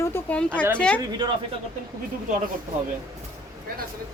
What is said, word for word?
তো কম থাকছে। যারা ভিডিওর অপেক্ষা করতেন খুবই দ্রুত অর্ডার করতে হবে।